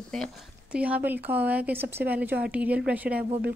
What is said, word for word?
सकते हैं। तो यहाँ पे लिखा हुआ है कि सबसे पहले जो आर्टीरियल प्रेशर है वो